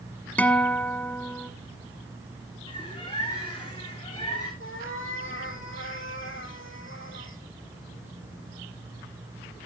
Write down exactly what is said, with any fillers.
(no speech)